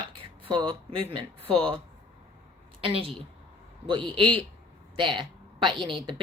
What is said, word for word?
for movement, for energy. What you eat, there. But you need the